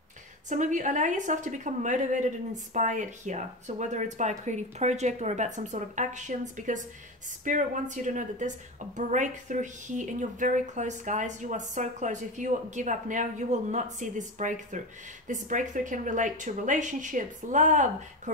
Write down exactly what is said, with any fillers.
Some of you, allow yourself to become motivated and inspired here. So whether it's by a creative project or about some sort of actions, because Spirit wants you to know that there's a breakthrough here and you're very close, guys. You are so close. If you give up now, you will not see this breakthrough. This breakthrough can relate to relationships, love, career,